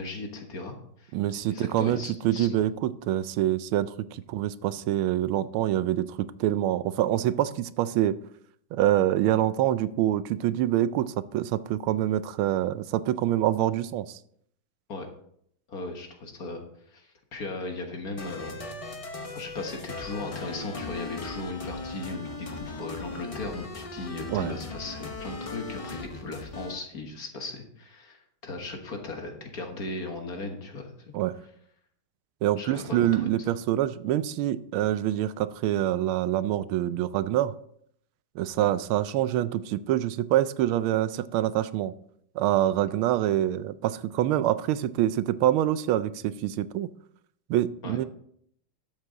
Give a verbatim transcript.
magie, et cetera. Mais si Et t'es ça quand peut même, tu te dis, ben aussi. écoute, euh, c'est, c'est un truc qui pouvait se passer euh, longtemps, il y avait des trucs tellement, enfin, on sait pas ce qui se passait euh, il y a longtemps, du coup, tu te dis, ben écoute, ça peut, ça peut quand même être, euh, ça peut quand même avoir du sens. Ouais, ouais, ouais, je trouve ça. Puis euh, il y avait même, euh, enfin, je sais pas, c'était toujours intéressant, tu vois, il y avait toujours une partie où il découvre euh, l'Angleterre, donc tu te dis, euh, putain, il va Ouais. se passer plein de trucs, après il découvre la France, il va se passer. T'as, à chaque fois, t'as- t'es gardé en haleine, tu vois. Ouais. Et en J'avais plus, le, vraiment trouvé les ça. personnages, même si euh, je vais dire qu'après euh, la, la mort de, de Ragnar, euh, ça, ça a changé un tout petit peu. Je sais pas, est-ce que j'avais un certain attachement à Ragnar et parce que quand même après c'était c'était pas mal aussi avec ses fils et tout. Mais, Ouais. mais